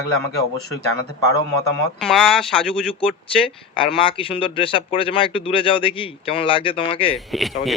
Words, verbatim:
থাকলে আমাকে অবশ্যই জানাতে পারো মতামত। মা সাজুগুজু করছে আর মা কি সুন্দর ড্রেস আপ করেছে। মা একটু দূরে যাও দেখি কেমন লাগছে তোমাকে।